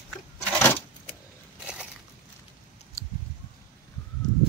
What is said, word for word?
(no speech)